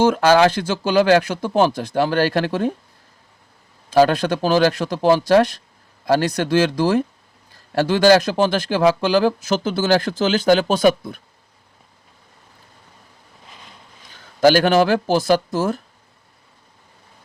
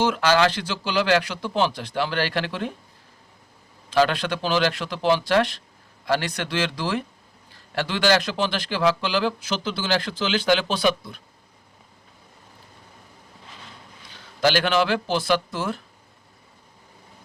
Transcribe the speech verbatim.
আর আশি যোগ করলে হবে একশত পঞ্চাশ। আমরা এখানে করি আঠার সাথে পনেরো একশত পঞ্চাশ আর নিচে দুইয়ের দুই, দুই দ্বারা একশো পঞ্চাশকে ভাগ করলে হবে সত্তর দুগুণে একশো চল্লিশ, তাহলে পঁচাত্তর। তাহলে এখানে হবে পঁচাত্তর